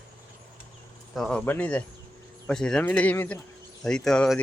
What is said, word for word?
તો બની જાય પછી જમી લઈએ મિત્રો. હજી તો